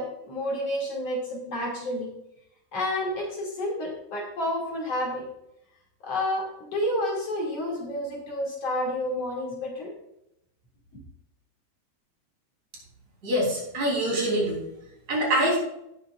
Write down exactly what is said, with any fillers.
motivation wakes up naturally. And it's a simple but powerful habit. Uh, do you also use music to start your mornings better? Yes, I usually do. And I